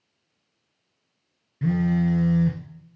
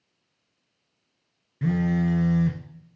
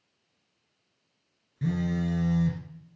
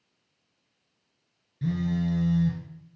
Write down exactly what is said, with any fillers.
(no speech)